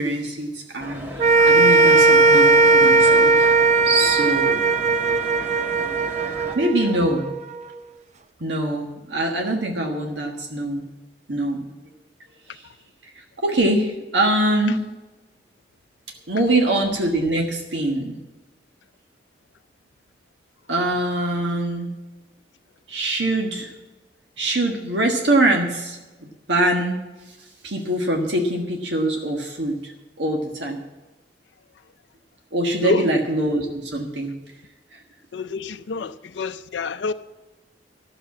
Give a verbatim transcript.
experience it, and I don't know if that's something for myself. So maybe no, no, I, I don't think I want that. No, no. Okay. Um, moving on to the next thing. Um, should should restaurants ban people from taking pictures of food all the time, or should there be No, like laws or something? no, they should not because their health